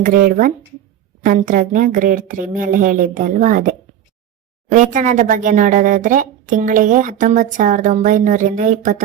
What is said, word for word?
Grade one, ತಂತ್ರಜ್ಞ grade three ಮೇಲೆ ಹೇಳಿದ್ದಲ್ವಾ ಅದೇ. ವೇತನದ ಬಗ್ಗೆ ನೋಡೋದಾದ್ರೆ ತಿಂಗಳಿಗೆ ಹತ್ತೊಂಬತ್ತು ಸಾವಿರದ ಒಂಬೈನೂರಿಂದ ಇಪ್ಪತ್ತ